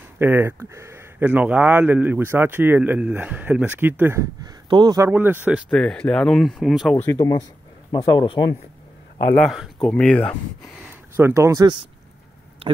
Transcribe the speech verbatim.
eh, el nogal, el, el huizachi, el, el, el mezquite. Todos los árboles este, le dan un, un saborcito más, más sabrosón a la comida. So, entonces